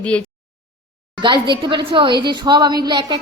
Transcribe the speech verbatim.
দিয়েছি। গাছ দেখতে পেরেছো, এই যে সব আমি এগুলো এক এক